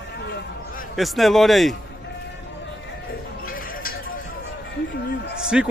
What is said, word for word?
Esse Nelore aí. Cinco mil. Cinco